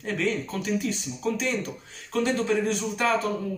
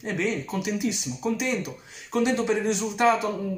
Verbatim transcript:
Ebbene, contentissimo, contento, contento per il risultato,